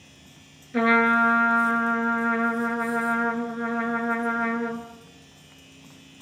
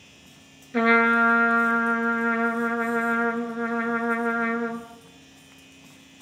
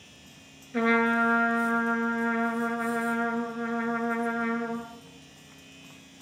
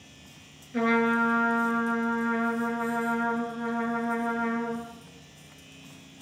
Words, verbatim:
(no speech)